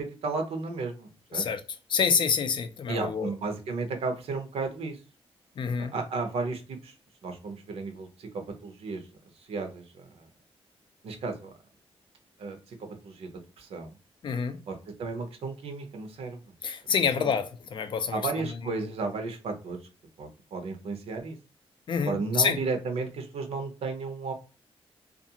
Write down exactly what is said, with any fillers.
tem que estar lá tudo na mesma, percebes? Certo. Sim, sim, sim, sim, também é E há uma boa. basicamente acaba por ser um bocado isso. Uhum. Há há vários tipos, se nós formos ver a nível de psicopatologias associadas a neste caso, a a psicopatologia da depressão, Uhum. pode ter também uma questão química no cérebro. Sim, é verdade. Também pode ser Há uma questão várias de coisas, há vários fatores que po podem influenciar isso. Agora, uhum. não Sim. diretamente que as pessoas não tenham um